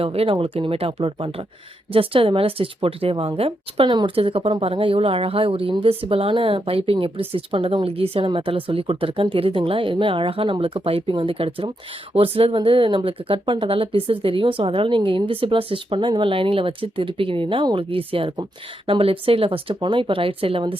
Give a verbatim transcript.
நான் உங்களுக்கு இனிமேட்டு அப்லோட் பண்ணுறேன். ஜஸ்ட் அது மேலே ஸ்டிச் போட்டுகிட்டே வாங்க. ஸ்டிச் பண்ண முடிச்சதுக்கப்புறம் பாருங்கள் எவ்வளோ அழகாக ஒரு இன்விசிபிளான பைப்பிங் எப்படி ஸ்டிச் பண்ணுறது உங்களுக்கு ஈஸியான மெத்தடில் சொல்லி கொடுத்துருக்கேன்னு தெரியுதுங்களா. இதுவுமே அழகாக நம்மளுக்கு பைப்பிங் வந்து கிடச்சிரும். ஒரு சிலது வந்து நம்மளுக்கு கட் பண்ணுறதால பிசுறு தெரியும். ஸோ அதனால் நீங்கள் இன்விசிபிளாக ஸ்டிச் பண்ணால் இந்த மாதிரி லைனிங்கில் வச்சு திருப்பிக்கிட்டீங்கன்னா உங்களுக்கு ஈஸியாக இருக்கும். நம்ம லெஃப்ட் சைடில் ஃபஸ்ட்டு போனோம், இப்போ ரைட் சைடில் வந்து